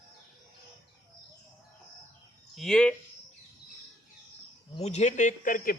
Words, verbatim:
ये मुझे देख कर के